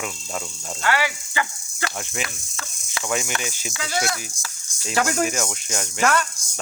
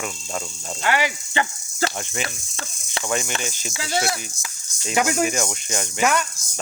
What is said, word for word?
দারুণ দারুণ দারুণ আসবেন সবাই মিলে সিদ্ধেশ্বরী এই মন্দিরে অবশ্যই আসবেন।